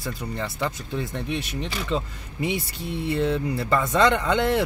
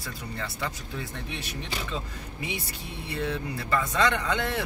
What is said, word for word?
centrum miasta, przy której znajduje się nie tylko miejski bazar, ale